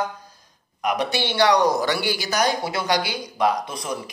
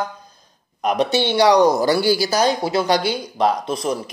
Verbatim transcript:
uh, beting ngau renggi kita kunjung kagi ba tusun